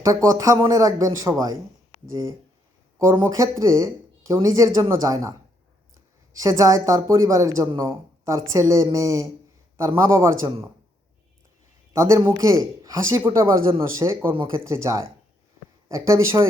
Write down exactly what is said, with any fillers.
একটা কথা মনে রাখবেন সবাই যে কর্মক্ষেত্রে কেউ নিজের জন্য যায় না, সে যায় তার পরিবারের জন্য, তার ছেলে মেয়ে, তার মা বাবার জন্য, তাদের মুখে হাসি ফোটাবার জন্য সে কর্মক্ষেত্রে যায়। একটা বিষয়